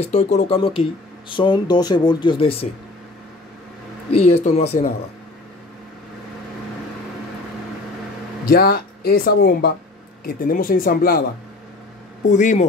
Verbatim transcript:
estoy colocando aquí son doce voltios D C y esto no hace nada. Ya esa bomba que tenemos ensamblada pudimos